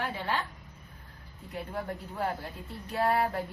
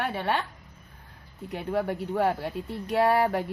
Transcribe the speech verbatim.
adalah tiga puluh dua bagi dua, berarti tiga bagi